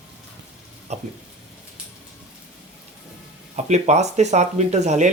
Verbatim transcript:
आपले आपले पाच ते सात मिनटं झाले